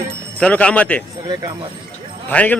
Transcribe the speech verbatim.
सर्व कामात आहे, सगळे कामात. फायनल